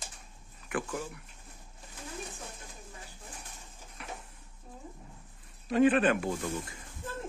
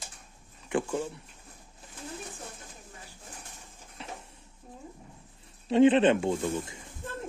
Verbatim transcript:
Csokkolom. Annyira nem boldogok.